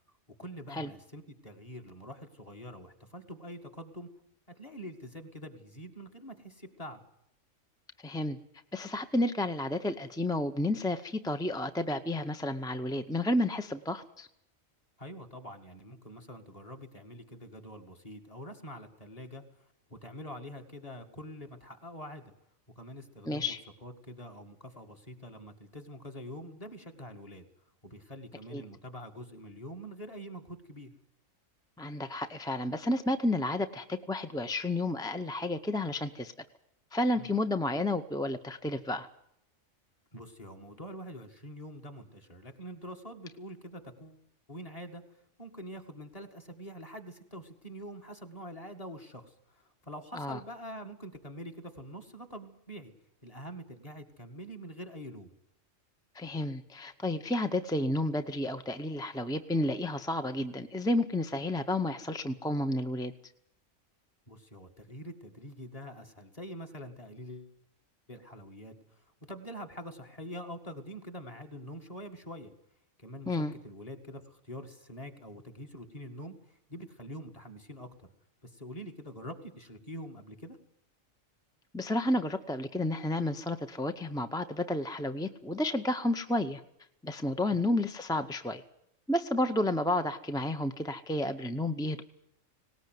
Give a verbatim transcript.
وكل بقى حلو. ما قسمت التغيير لمراحل صغيرة واحتفلت بأي تقدم هتلاقي الالتزام كده بيزيد من غير ما تحسي بتعب. فهمت. بس ساعات بنرجع للعادات القديمة وبننسى في طريقة أتابع بيها مثلًا مع الولاد من غير ما نحس بضغط؟ أيوة طبعا، يعني ممكن مثلا تجربي تعملي كده جدول بسيط أو رسمة على التلاجة وتعملوا عليها كده كل ما تحققوا عادة. وكمان استخدام ماشي. ملصقات كده أو مكافأة بسيطة لما تلتزموا كذا يوم ده بيشجع الولاد وبيخلي كمان أكيد. المتابعة جزء من اليوم من غير أي مجهود كبير. عندك حق فعلًا، بس أنا سمعت إن العادة بتحتاج واحد وعشرين يوم أقل حاجة كده علشان تثبت. فعلًا في مدة معينة وب والّا بتختلف بقى؟ بصي، هو موضوع الواحد وعشرين يوم ده منتشر، لكن الدراسات بتقول كده تكوين عادة ممكن ياخد من ثلاث أسابيع لحد ستة وستين يوم حسب نوع العادة والشخص. فلو حصل آه. بقى ممكن تكملي كده في النص، ده طبيعي. الأهم ترجعي تكملي من غير أي لوم. فهمت. طيب في عادات زي النوم بدري أو تقليل الحلويات بنلاقيها صعبة جدًا، إزاي ممكن نسهّلها بقى وما يحصلش مقاومة من الولاد؟ بصي، هو التغيير التدريجي ده أسهل، زي مثلا تقليل الحلويات وتبديلها بحاجة صحية أو تقديم كده ميعاد النوم شوية بشوية. كمان إمم. مشاركة الولاد كده في اختيار السناك أو تجهيز روتين النوم دي بتخليهم متحمسين أكتر. بس قوليلي كده، جربتي تشركيهم قبل كده؟ بصراحة أنا جرّبت قبل كده إن إحنا نعمل سلطة فواكه مع بعض بدل الحلويات وده شجّعهم شوية، بس موضوع النوم لسه صعب شوية. بس برضه لمّا باقعد أحكي معاهم كده حكاية قبل النوم بيهدوا.